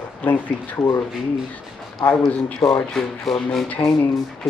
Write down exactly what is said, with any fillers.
lengthy tour of the East. I was in charge of uh, maintaining